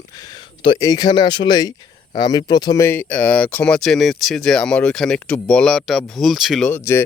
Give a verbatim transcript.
তো এইখানে আসলেই আমি প্রথমেই ক্ষমা চেয়ে নিচ্ছি যে আমার ওইখানে একটু বলাটা ভুল ছিল যে